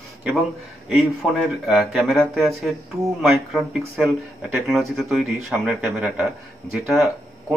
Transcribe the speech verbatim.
এবং এই ফোনের ক্যামেরাতে আছে টু মাইক্রন পিক্সেল টেকনোলজিতে তৈরি সামনের ক্যামেরাটা, যেটা